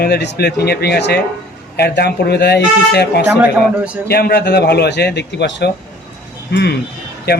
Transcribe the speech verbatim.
আমাদের display fingerprint আছে। এর দাম পড়বে দাদা একুশ হাজার পাঁচশো টাকা। ক্যামেরা দাদা ভালো আছে দেখতে পাচ্ছ। হুম